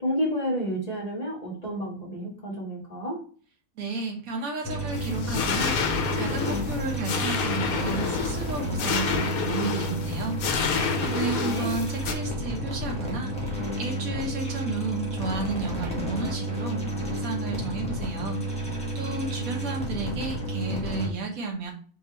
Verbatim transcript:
동기부여를 유지하려면 어떤 방법이 효과적일까? 네, 변화 과정을 기록하거나 작은 목표를 달성하는 스스로 보상하는 게 도움이 되는데요. 하루에 한 번 체크리스트에 표시하거나 일주일 실천 후 좋아하는 영화를 보는 식으로 보상을 정해보세요. 또 주변 사람들에게 계획을 이야기하며